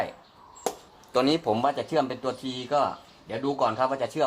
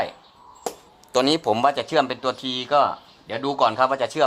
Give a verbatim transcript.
ตัวนี้ผมว่าจะเชื่อมเป็นตัวทีก็เดี๋ยวดูก่อนครับว่าจะเชื่อม